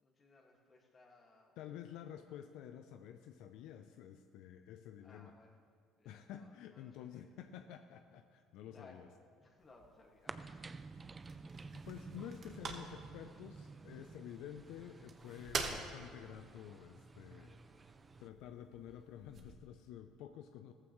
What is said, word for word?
No tiene Tal vez la respuesta. respuesta era saber si sabías este, ese Ah, dilema. bueno, ya, no, no lo Entonces, sabía. no lo sabías. Ya, no lo sabía. Pues no es que seamos expertos, es evidente, fue bastante grato este, tratar de poner a prueba nuestros eh, pocos conocimientos.